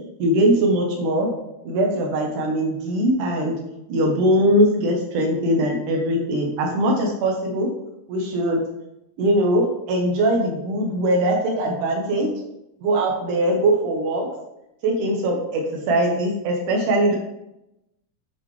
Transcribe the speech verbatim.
you gain so much more. You get your vitamin D and your bones get strengthened and everything. As much as possible, we should, you know, enjoy the good weather, take advantage, go out there, go for walks, take in some exercises, especially